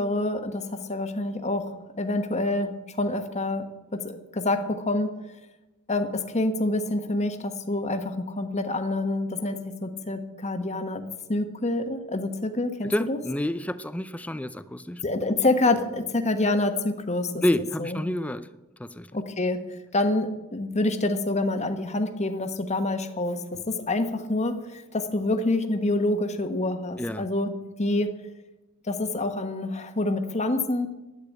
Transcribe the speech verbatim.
Das hast du ja wahrscheinlich auch eventuell schon öfter bez gesagt bekommen. Ähm, es klingt so 'n bisschen für mich, dass du einfach 'n komplett anderen das nennt sich so zirkadianer Zykel also Zirkel, kennst du Bitte? das? Ne, ich habe es auch nicht verstanden jetzt akustisch. Z d zirkad zirkadianer Zyklus ist Ne, das habe ich noch so. nie gehört, tatsächlich. Okay, dann würde ich dir das sogar mal an die Hand geben, dass du da mal schaust. Das ist einfach nur, dass du wirklich 'ne biologische Uhr hast. Ja. Also, die das ist auch an wo du mit Pflanzen